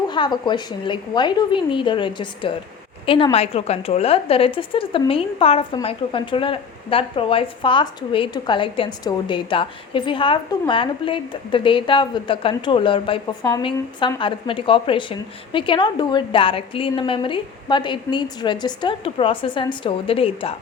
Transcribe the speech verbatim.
have a question like, why do we need a register in a microcontroller? The register is the main part of the microcontroller that provides fast way to collect and store data. If we have to manipulate the data with the controller by performing some arithmetic operation, we cannot do it directly in the memory, but it needs register to process and store the data.